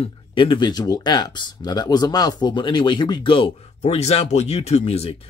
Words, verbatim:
individual apps. Now that was a mouthful, but anyway, here we go. For example, YouTube Music.